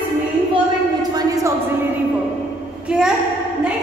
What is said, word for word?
Main verb and which one is auxiliary verb. Clear? Next.